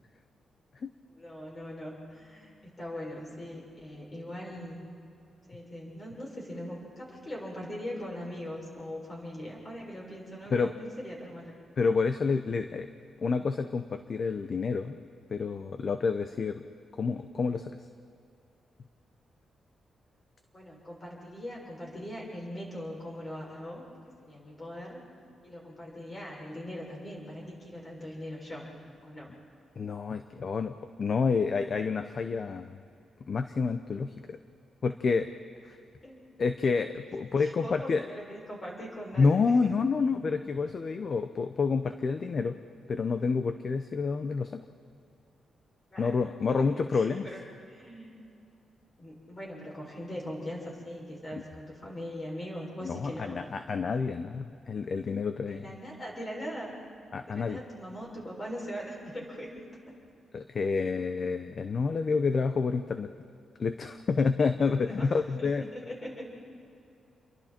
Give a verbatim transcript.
No, no, no. Está bueno, sí. Eh, igual, sí, sí. No, no sé si lo, com- capaz que lo compartiría con amigos o familia. Ahora que lo pienso, no, no, Pero, no sería tan malo. pero por eso le- le- eh, una cosa es compartir el dinero, pero la otra es decir, ¿cómo, cómo lo sacas? Bueno, compartiría, compartiría el método, cómo lo hago, porque sería mi poder, y lo compartiría el dinero también. ¿Para qué quiero tanto dinero yo? ¿O no? No, es que, oh, no, no, eh, hay, hay una falla máxima en tu lógica. Porque es que pu- puedes Vos compartir. como que no lo querés compartir con No, no, nadie. no, no, pero es que por eso te digo, pu- puedo compartir el dinero, pero no tengo por qué decir de dónde lo saco. Me Claro. ahorro, me ahorro muchos problemas. Pero, mm, bueno, pero con gente de confianza, sí, quizás con tu familia, amigos. Vos decís No, que a, na- no. a- a nadie, a nadie. El, el dinero De trae la nada, de la nada, a, a de la nadie. nada tu mamá o tu papá no se van a dar cuenta. Eh, no les digo que trabajo por internet. Listo. No. No, de-